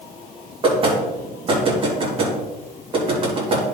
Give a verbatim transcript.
(no speech)